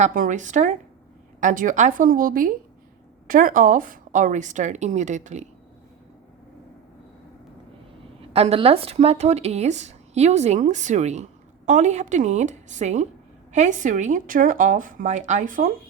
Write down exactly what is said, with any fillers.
tap on restart and your iPhone will be turned off or restart immediately. And the last method is using Siri. All you have to need, say, "Hey Siri, turn off my iPhone."